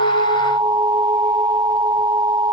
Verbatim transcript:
(no speech)